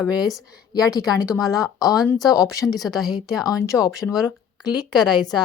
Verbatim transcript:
वेळेस या ठिकाणी तुम्हाला अर्नचं ऑप्शन दिसत आहे, त्या अर्नच्या ऑप्शनवर क्लिक करायचं